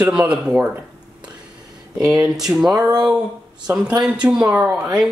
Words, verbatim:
to the motherboard. And tomorrow, sometime tomorrow, I'm